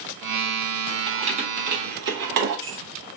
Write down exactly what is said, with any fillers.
(no speech)